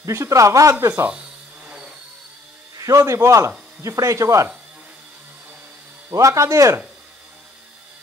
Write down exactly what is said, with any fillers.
Bicho travado, pessoal. Show de bola. De frente agora. Ó a cadeira.